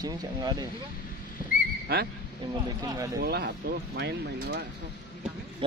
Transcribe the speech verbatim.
Sini sih enggak ada ya? Hah? Yang mau bikin enggak ada. Bola atuh, main main bola.